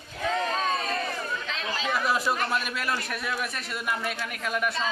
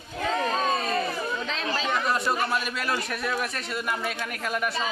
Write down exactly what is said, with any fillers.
দর্শক আমাদের বেলুন শেষ হয়ে গেছে, সেজন্য আমরা এখানে খেলাটা